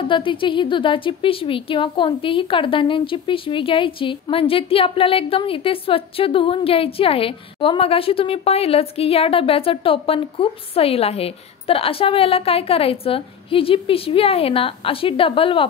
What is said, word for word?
पद्धतीची ही दुधाची पिशवी किंवा कोणतीही कडधान्यांची पिशवी घ्यायची, म्हणजे ती आपल्याला एकदम इथे स्वच्छ धुवून घ्यायची आहे. व मगाशी तुम्ही पाहिलंच की या डब्याचं टोपण खूप सैल आहे. तर अशा वेळेला काय करायचं, ही जी पिशवी आहे ना अशी डबल वापर